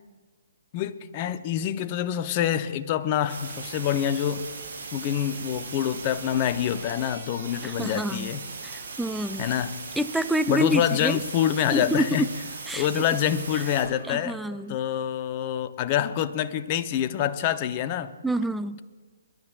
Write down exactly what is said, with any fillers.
Quick and easy के तो देखो सबसे एक तो अपना सबसे बढ़िया जो कुकिंग वो फूड होता है अपना मैगी होता है ना, दो मिनट में बन जाती है है ना। हम्म। इतना क्विक बट भी वो नहीं थोड़ा चाहिए। जंक फूड में आ जाता है वो थोड़ा जंक फूड में आ जाता है। हाँ। तो अगर आपको उतना क्विक नहीं चाहिए, थोड़ा अच्छा चाहिए ना, हम्म हम्म।